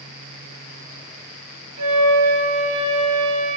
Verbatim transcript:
(no speech)